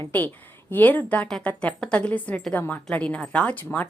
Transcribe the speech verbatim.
అంటే ఏరు దాటాక తెప్ప తగిలేసినట్టుగా మాట్లాడిన రాజ్ మాట